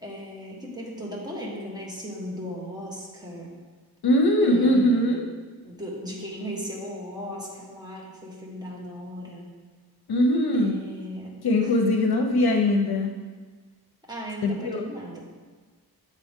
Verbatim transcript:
É, que teve toda a polêmica, né, esse ano do Oscar, Hum, é, uhum, do- de quem venceu o Oscar lá, que foi o filme da Nora. uhum. É, Que eu inclusive não vi ainda. ah, não Você tá viu? perdendo nada.